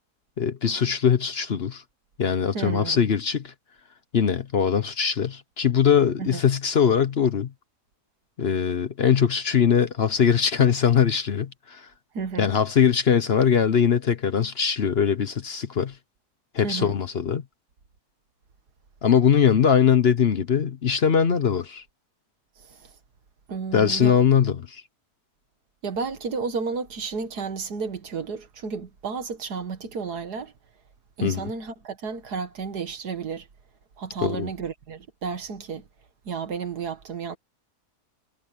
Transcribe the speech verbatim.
E, bir suçlu hep suçludur. Yani Hı atıyorum hapse hı. gir çık yine o adam suç işler. Ki bu da Hı hı. istatistiksel olarak doğru. E, en çok suçu yine hapse girip çıkan insanlar işliyor. Hı Yani hı. hapse girip çıkan insanlar genelde yine tekrardan suç işliyor. Öyle bir istatistik var. Hı Hepsi hı. olmasa da. Ama bunun yanında aynen dediğim gibi işlemeyenler de var. Hmm, Dersini Ya alanlar da var. ya belki de o zaman o kişinin kendisinde bitiyordur. Çünkü bazı travmatik olaylar Hı hı. insanların hakikaten karakterini değiştirebilir. Hatalarını Doğru. görebilir. Dersin ki ya benim bu yaptığım yanlış.